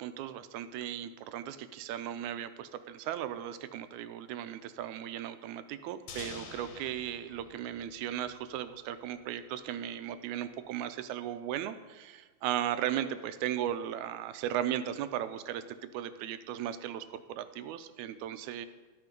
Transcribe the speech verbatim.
puntos bastante importantes que quizá no me había puesto a pensar. La verdad es que, como te digo, últimamente estaba muy en automático, pero creo que lo que me mencionas justo de buscar como proyectos que me motiven un poco más es algo bueno. Uh, realmente pues tengo las herramientas, ¿no?, para buscar este tipo de proyectos más que los corporativos, entonces